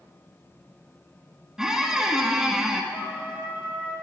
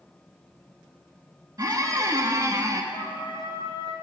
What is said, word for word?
(no speech)